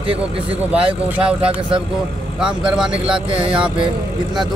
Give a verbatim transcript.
किसी को किसी को भाई को उठा उठा के सबको काम करवाने के लाते हैं यहाँ पे इतना